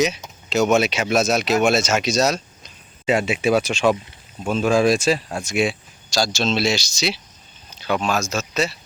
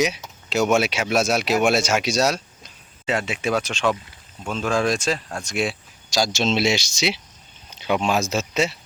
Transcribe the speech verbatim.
কেউ বলে খেবলা জাল, কেউ বলে ঝাঁকি জাল। আর দেখতে পাচ্ছ সব বন্ধুরা রয়েছে, আজকে চারজন মিলে এসেছি সব মাছ ধরতে।